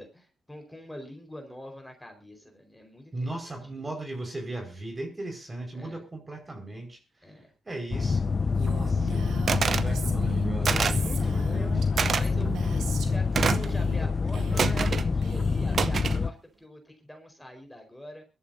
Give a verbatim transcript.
com, com uma língua nova na cabeça, velho. É muito interessante. Nossa, o modo de você ver a vida é interessante, muda é. completamente. É, é isso. Nossa, mas eu já abri a porta, eu abri a porta, porque eu vou ter que dar uma saída agora.